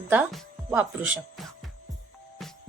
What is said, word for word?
वापरू शकता.